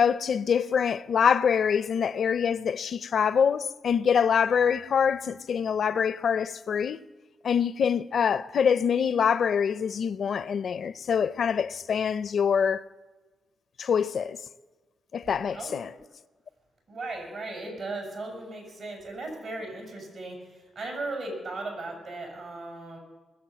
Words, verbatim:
go to different libraries in the areas that she travels and get a library card, since getting a library card is free. And you can uh, put as many libraries as you want in there. So it kind of expands your choices, if that makes oh. sense. Right, right. It does totally make sense. And that's very interesting. I never really thought about that. Um,